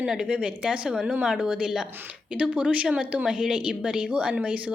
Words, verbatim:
ನಡುವೆ ವ್ಯತ್ಯಾಸವನ್ನು ಮಾಡುವುದಿಲ್ಲ. ಇದು ಪುರುಷ ಮತ್ತು ಮಹಿಳೆ ಇಬ್ಬರಿಗೂ ಅನ್ವಯಿಸುವ